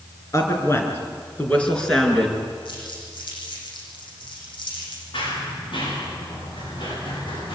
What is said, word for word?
Up it went. The whistle sounded.